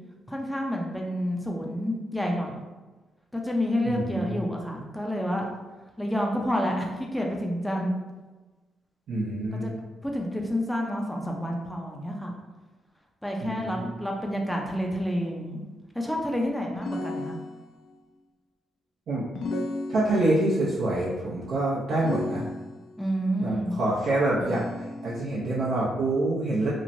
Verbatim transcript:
ค่อนข้างเหมือนเป็นศูนย์ใหญ่หน่อยก็จะมีให้เลือกเยอะอยู่อะค่ะก็เลยว่าระยองก็พอแล้วขี้เกียจไปถึงจันทร์ก็จะพูดถึงทริปสั้นๆเนาะสองสามวันพออย่างเงี้ยค่ะไปแค่รับรับบรรยากาศทะเลทะเลแล้วชอบทะเลที่ไหนมากกว่ากันคะถ้าทะเลที่สวยๆผมก็ได้หมดนะแบบขอแค่แบบอยากอยากจะเห็นที่มันแบบปูเห็นแล้ว